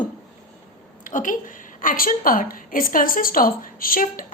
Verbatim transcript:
Okay, action part is consist of shift